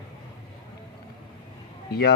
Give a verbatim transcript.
या